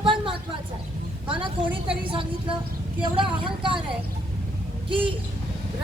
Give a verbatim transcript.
पण महत्वाचं आहे. मला कोणीतरी सांगितलं की एवढा अहंकार आहे की